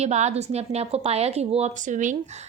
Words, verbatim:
के बाद उसने अपने आप को पाया कि वो अब स्विमिंग